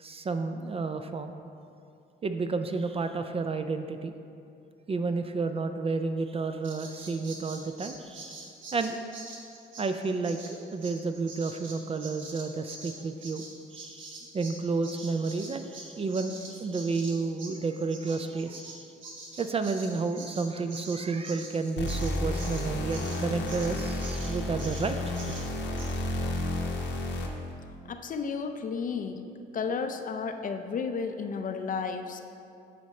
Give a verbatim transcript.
some uh, form. It becomes, you know, part of your identity, even if you're not wearing it or uh, seeing it all the time. And I feel like there's the beauty of, you know, colors uh, that stick with you in clothes, memories, and even the way you decorate your space. It's amazing how something so simple can be so personal and yet connect us with others, right? Absolutely. Colors are everywhere in our lives.